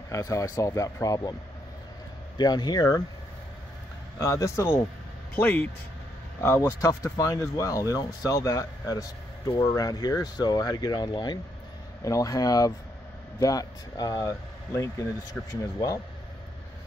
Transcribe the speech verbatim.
That's how I solved that problem. Down here, uh, this little plate uh, was tough to find as well. They don't sell that at a store around here, so I had to get it online. And I'll have that uh, link in the description as well.